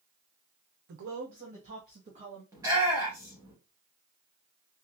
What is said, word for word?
The globes on the tops of the column. Ass!